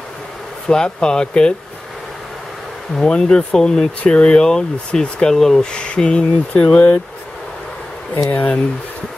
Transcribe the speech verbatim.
flat pocket, wonderful material. You see it's got a little sheen to it, and